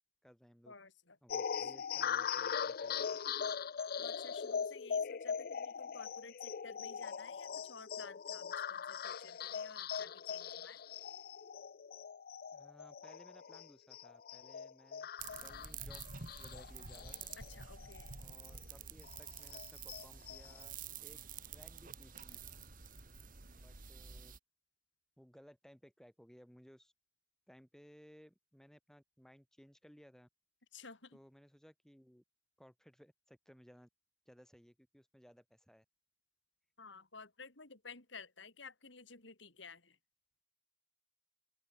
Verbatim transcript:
का हम लोग कोर्स का। वो वही अच्छा है कि उसमें चले। तो अच्छा शुरू से यही सोचा था कि बिल्कुल कॉर्पोरेट सेक्टर में ही जाना है या कुछ और प्लान था बचपन से फ्यूचर के लिए और अब जाके चेंज हुआ है? हाँ, पहले मेरा प्लान दूसरा था। पहले मैं गवर्नमेंट जॉब वगैरह के लिए जा रहा था अच्छा ओके। और काफ़ी हद तक मैंने उसमें परफॉर्म किया, एक क्रैक भी की उसमें, बट वो गलत टाइम पे क्रैक हो गई। अब मुझे उस टाइम पे मैंने अपना माइंड चेंज कर लिया था, अच्छा तो मैंने सोचा कि कॉर्पोरेट सेक्टर में जाना ज़्यादा सही है क्योंकि उसमें ज़्यादा पैसा है। हाँ कॉर्पोरेट में डिपेंड करता है कि आपकी एलिजिबिलिटी क्या है।